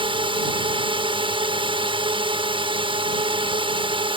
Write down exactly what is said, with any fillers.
(no speech)